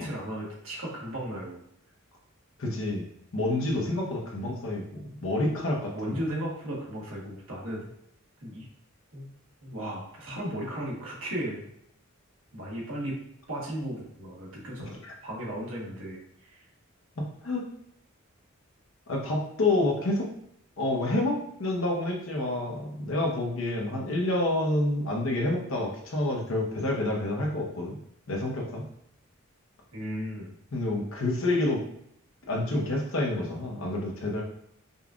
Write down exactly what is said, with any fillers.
아, 맞아. 티가 금방 나요. 그지. 먼지도 생각보다 금방 쌓이고 머리카락 같은 먼지도 생각보다 금방 쌓이고 나는 이, 와 사람 머리카락이 그렇게 많이 빨리 빠지는 거구나 느껴져. 방에 나 혼자 있는데 아, 밥도 계속 어, 해먹는다고 했지만 내가 보기엔 한 일 년 안 되게 해먹다가 귀찮아가지고 결국 배달 배달 배달 할 것 같거든. 내 성격상. 음 근데 뭐그 쓰레기도 안 치우고 계속 쌓이는 거잖아. 안 그래도 배달